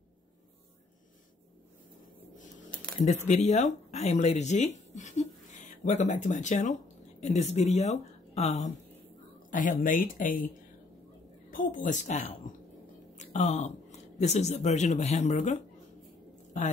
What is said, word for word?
In this video, I am Lady G. Welcome back to my channel. In this video, um, I have made a po' boy style. Um, this is a version of a hamburger.